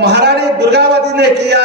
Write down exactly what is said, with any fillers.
महारानी दुर्गावती ने किया